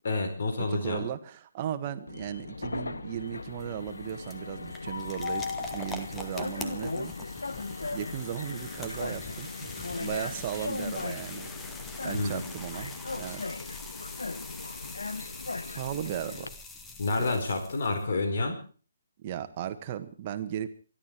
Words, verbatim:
Evet, not alacağım. Protocolla. Ama ben yani iki bin yirmi iki model alabiliyorsam biraz bütçeni zorlayıp iki bin yirmi iki model almanı öneririm. Yakın zamanda bir kaza yaptım. Bayağı sağlam bir araba yani. Ben çarptım ona. Yani pahalı bir araba. Nereden Biraz. çarptın? Arka ön yan. Ya arka ben geri